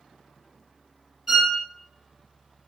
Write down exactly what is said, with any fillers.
(no speech)